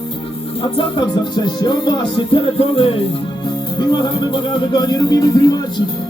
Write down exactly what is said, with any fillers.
A co tam za wcześnie? O właśnie, telefony! I machamy, machamy go, nie robimy klimacik.